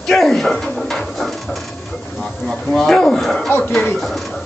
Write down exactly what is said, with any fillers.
Come on, come on, come on. Oh, dearie.